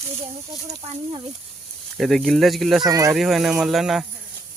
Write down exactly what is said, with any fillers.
ये देखो पूरा पानी हवे ये तो गिल्लस गिल्लस संगवारी होने मल्ला ना